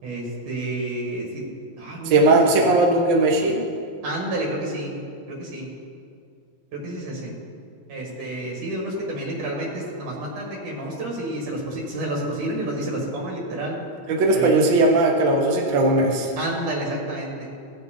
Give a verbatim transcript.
Este, sí, ah, ¿Se llama, se llamaba Duke Machine? ándale, creo que sí, creo que sí, creo que sí es ese. Este, sí, de unos que también literalmente es nomás matan de que monstruos y se los, coci- se los cocinan y los, y se los comen literal. Creo que en español Pero, se llama Calabozos y Dragones. ándale, exactamente.